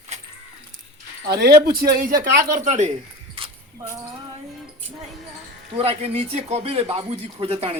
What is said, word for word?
अरे बुचिया ये का करता रे भाई भैया तोरा के नीचे कभी रे बाबूजी खोजता ने